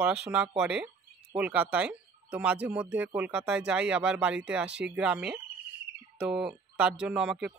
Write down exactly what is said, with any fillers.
পড়াশোনা করে কলকাতায়। তো মাঝে মধ্যে কলকাতায় যাই, আবার বাড়িতে আসি গ্রামে। তো তার জন্য আমাকে